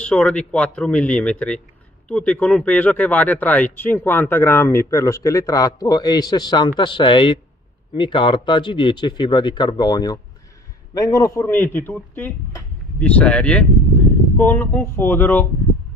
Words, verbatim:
spessore di quattro millimetri, tutti con un peso che varia tra i cinquanta grammi per lo scheletrato e i sessantasei micarta G dieci fibra di carbonio. Vengono forniti tutti di serie con un fodero